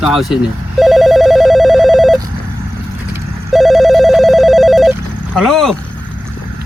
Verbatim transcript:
તો આવશે નહીં. હલો